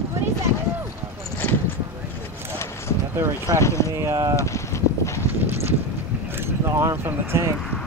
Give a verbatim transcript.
twenty seconds. Got there retracting the, uh, the arm from the tank.